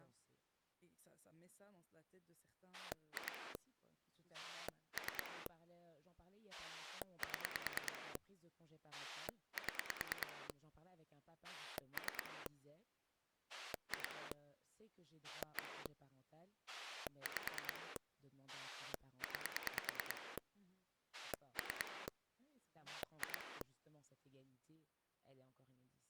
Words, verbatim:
penser. Et ça, ça met ça dans la tête de certains euh, ici, quoi, qui tout à fait normal. J'en parlais, j'en parlais il y a pas longtemps, on parlait de, de la prise de congé parental. Et, euh, j'en parlais avec un papa justement qui me disait euh, c'est que j'ai droit au congé parental, mais de demander un congé parental, mm-hmm. c'est pas. Oui, ça montre en fait que justement cette égalité, elle est encore inexistante.